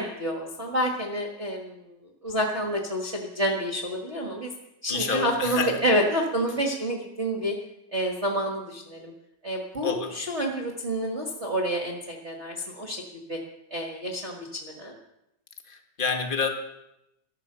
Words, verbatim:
gidiyor olsam belki, hani, emm, uzaktan da çalışabileceğim bir iş olabilir ama biz şimdi İnşallah. haftanın be evet, haftanın beş günü gittiğin bir, eee, zamanı düşünelim. Eee, bu Olur. şu anki rutinini nasıl oraya entegre edersin o şekil bir, eee, yaşam biçimine? Yani, bira